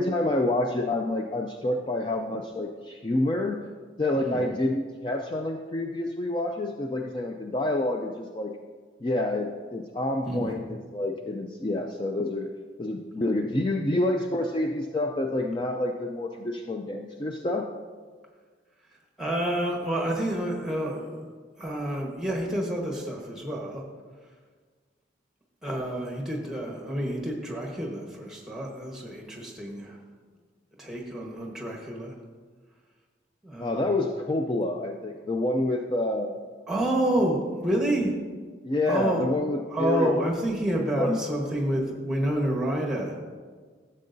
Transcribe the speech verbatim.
time I watch it, I'm like, I'm struck by how much like humor that like I didn't catch on like previous rewatches. Because like you're saying, like the dialogue is just like, yeah, it, it's on point. It's like, and it's yeah. So those are those are really good. Do you do you like Scorsese stuff that's like not like the more traditional gangster stuff? Uh, well, I think uh, uh, yeah, he does other stuff as well. Uh, he did. Uh, I mean, he did Dracula for a start. That's an interesting take on, on Dracula. Uh, uh, that was Coppola, I think. The one with. Uh... Oh, really? Yeah, oh, the one with. Oh, I'm thinking about something with Winona Ryder.